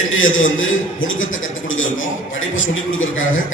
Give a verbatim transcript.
வந்து ஒழுக்கத்தை கற்றுக் கொடுக்கறதுக்கும் படிப்பை சொல்லிக் கொடுக்கறதுக்காக